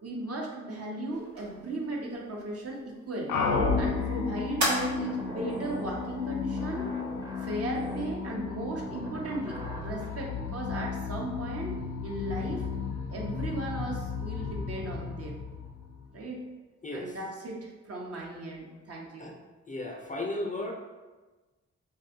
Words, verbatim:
We must value every medical profession equally and provide them with better working condition, fair pay, and most importantly, respect. Because at some point in life, everyone else will depend on them, right? And Yes. that's it from my end. Thank you. Yeah, final word.